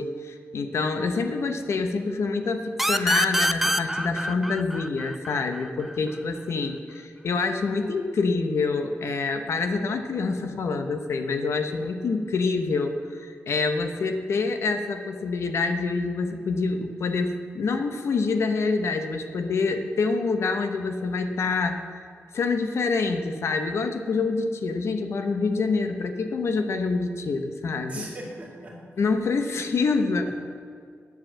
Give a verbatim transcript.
Então, eu sempre gostei, eu sempre fui muito aficionada nessa parte da fantasia, sabe? Porque, tipo assim, eu acho muito incrível, é, parece até uma criança falando, eu sei, mas eu acho muito incrível é, você ter essa possibilidade hoje de você poder, poder não fugir da realidade, mas poder ter um lugar onde você vai estar sendo diferente, sabe? Igual, tipo, jogo de tiro. Gente, eu moro no Rio de Janeiro, pra que que eu vou jogar jogo de tiro, sabe? Não precisa.